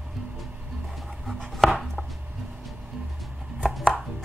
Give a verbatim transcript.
(no speech)